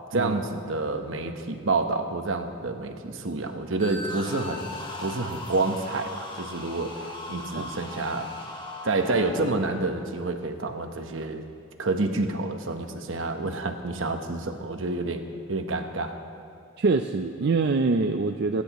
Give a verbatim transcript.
这样子的媒体报道或这样子的媒体素养，我觉得不是很不是很光彩。就是如果你只剩下在在有这么难得的机会可以访问这些科技巨头的时候，你只剩下问他你想要吃什么，我觉得有点有点尴尬。确实，因为我觉得